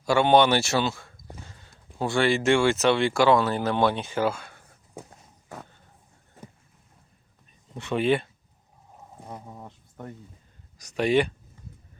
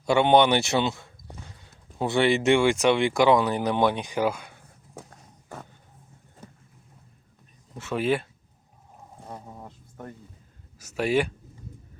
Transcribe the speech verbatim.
Романич он вже і дивиться в екран і нема ніхера. Ну що є? Ага, аж встає. Встає?